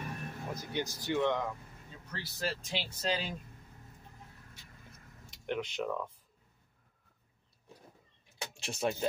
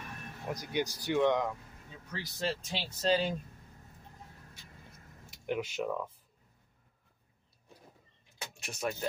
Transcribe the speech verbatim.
Once it gets to uh, your preset tank setting, it'll shut off. Just like that.